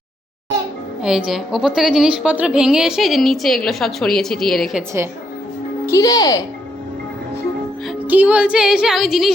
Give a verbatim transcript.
এই যে ওপর থেকে জিনিসপত্র ভেঙে এসে যে নিচে এগুলো সব ছড়িয়ে ছিটিয়ে রেখেছে। কি রে কি বলছে এসে? আমি জিনিস